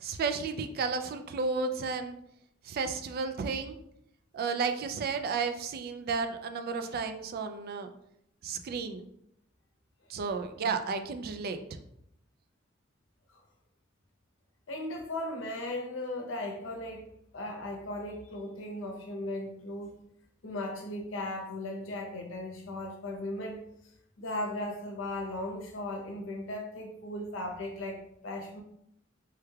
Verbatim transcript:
especially the colorful clothes and festival thing. Uh, like you said, I've seen that a number of times on uh, screen. So yeah, I can relate. And for men, uh, the iconic uh, iconic clothing option include Himachali cap, mulak jacket, and shawls for women. Ghagra, salwar, long shawl in winter, thick wool fabric like pashmina